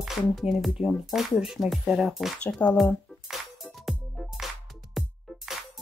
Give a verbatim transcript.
Yeni videomuzda görüşmek üzere. Hoşça kalın.